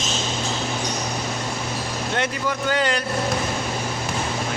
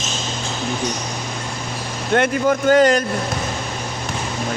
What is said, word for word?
twenty-four twelve.